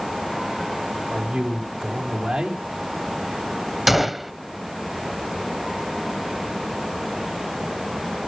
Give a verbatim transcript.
Are you going away?